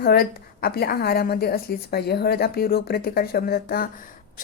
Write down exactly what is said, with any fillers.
हळद आपल्या आहारामध्ये असलीच पाहिजे. हळद आपली रोगप्रतिकार क्षमता